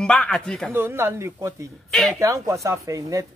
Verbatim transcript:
Mba atika. No na likoti. C'est quand quoi ça fait net